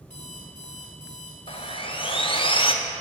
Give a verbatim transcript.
(no speech)